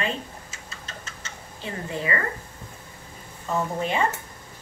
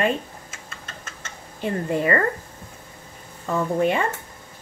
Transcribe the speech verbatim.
right in there, all the way up.